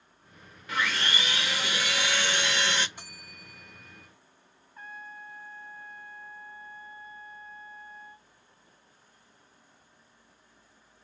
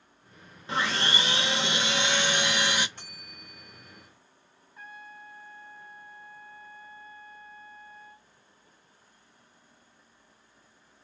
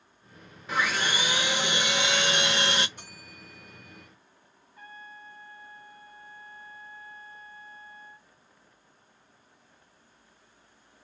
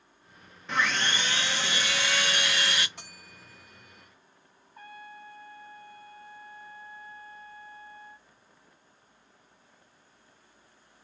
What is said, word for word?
(no speech)